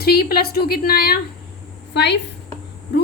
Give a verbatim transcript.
three plus two कितना आया five,